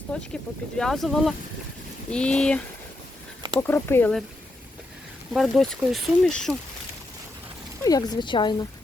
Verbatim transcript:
Точки попідв'язувала і покропили бардоською сумішю, ну як звичайно.